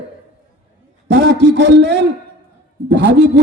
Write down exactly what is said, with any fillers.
তারা কি করলেন? হাজিপুর